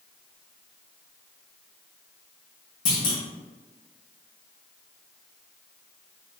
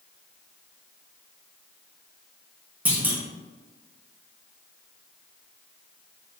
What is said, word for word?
(no speech)